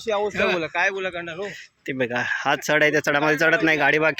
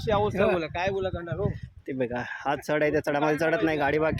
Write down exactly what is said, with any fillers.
अवस्था बोला काय बोला करणार हो. ते बघा हात चढ आहे त्या चढामध्ये चढत नाही गाडी बाकी